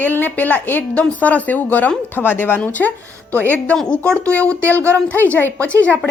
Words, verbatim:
તેલને પહેલાં એકદમ સરસ એવું ગરમ થવા દેવાનું છે। તો એકદમ ઉકળતું એવું તેલ ગરમ થઈ જાય પછી જ આપણે